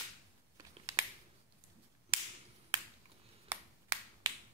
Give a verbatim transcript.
(no speech)